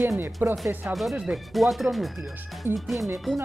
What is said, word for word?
Tiene procesadores de cuatro núcleos y tiene una